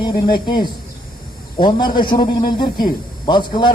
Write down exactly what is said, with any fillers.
bilmekteyiz. Onlar da şunu bilmelidir ki baskılar